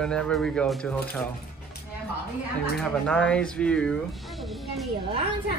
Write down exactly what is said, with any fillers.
Whenever we go to the hotel, and we have a nice view.